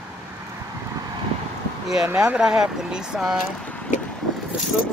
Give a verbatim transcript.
Yeah, now that I have the Nissan, the Subaru